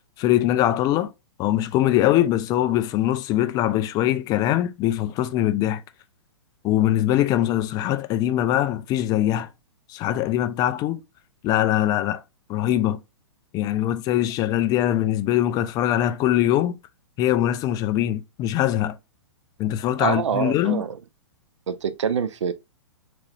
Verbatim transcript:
فرقة ناجي عطا الله. هو مش كوميدي قوي، بس هو بي- في النص بيطلع بشوية كلام بيفطسني من الضحك. وبالنسبة لي كمسرحيات قديمة بقى مفيش زيها. التصريحات القديمة بتاعته، لا لا لا لا، رهيبة. يعني الواد سيد الشغال دي أنا بالنسبة لي ممكن أتفرج عليها كل يوم. هي مناسب مشاغبين مش هزهق. أنت اتفرجت على اه الاتنين اه دول؟ اه انت بتتكلم في